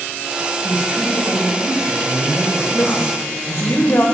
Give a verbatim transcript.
It's pretty cool. Thank you. Look, do you know